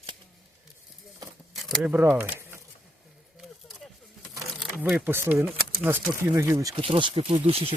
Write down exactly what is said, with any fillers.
Прибрали. Випустили на спокійну гілочку, трошки кладучи